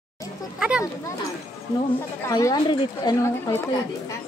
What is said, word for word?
Adam. No, ayan rin ano, ay